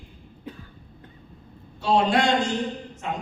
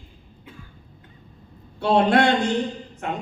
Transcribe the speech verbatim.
ก่อนหน้านี้